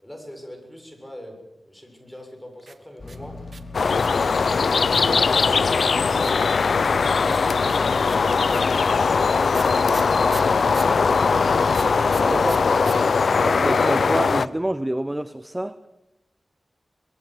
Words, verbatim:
Là, ça, ça va être plus, je sais pas, je sais que tu me diras ce que tu en penses après, mais pour moi. Justement, je voulais rebondir sur ça.